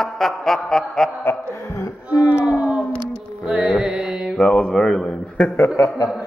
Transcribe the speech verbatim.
Oh, lame. Yeah, that was very lame.